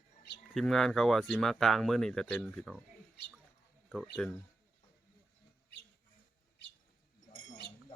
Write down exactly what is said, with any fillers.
ทีมงานเขาว่าสีมากลางมื้อนี่แต่เต็นพี่น้องโต๊ะเต็น